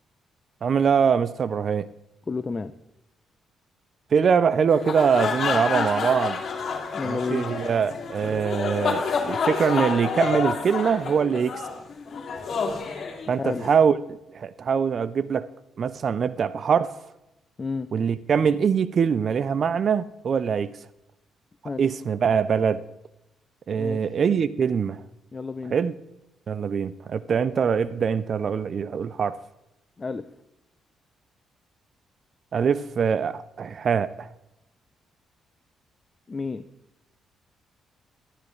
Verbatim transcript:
عامل ايه يا مستر ابراهيم؟ كله تمام. في لعبة حلوة كده عايزين نلعبها مع بعض. يلا ماشي، بينا. هي آه الفكرة ان اللي يكمل الكلمة هو اللي يكسب. فانت حلو. تحاول تحاول اجيب لك مثلا نبدأ بحرف، امم واللي يكمل اي كلمة ليها معنى هو اللي هيكسب. حلو. اسم بقى، بلد، آه ماشي، اي كلمة. يلا بينا. حلو. يلا بينا، ابدأ انت ابدأ انت يلا قول قول حرف. ألف. الف، آه، حاء. ميم.